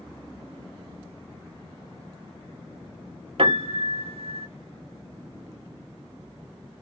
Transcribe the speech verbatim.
(no speech)